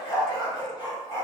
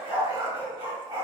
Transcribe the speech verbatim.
(no speech)